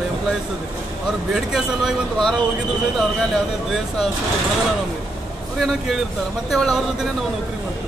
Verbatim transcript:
Employees ಅವ್ರ ಬೇಡಿಕೆ ಸಲುವಾಗಿ ಒಂದು ವಾರ ಹೋಗಿದ್ರು ಸಹಿತ ಅವ್ರ ಮೇಲೆ ಯಾವುದೇ ದ್ವೇಷ ಬರೋಲ್ಲ ನಮಗೆ. ಅವ್ರೇನೋ ಕೇಳಿರ್ತಾರೆ, ಮತ್ತೆ ಒಳ್ಳೆ ಅವ್ರ ಜೊತೆನೇ ನಾವು ನೌಕರಿ ಮಾಡ್ತೀವಿ.